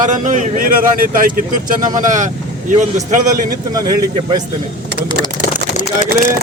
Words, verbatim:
ಯಾರನ್ನು ಈ ವೀರರಾಣಿ ತಾಯಿ ಕಿತ್ತೂರು ಚೆನ್ನಮ್ಮನ ಈ ಒಂದು ಸ್ಥಳದಲ್ಲಿ ನಿಂತು ನಾನು ಹೇಳಲಿಕ್ಕೆ ಬಯಸ್ತೇನೆ ಬಂಧುಗಳೇ. ಈಗಾಗಲೇ